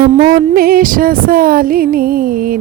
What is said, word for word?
నమోన్మేషశాలిని